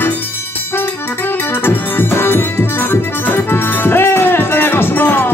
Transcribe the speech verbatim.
Eita, negócio bom!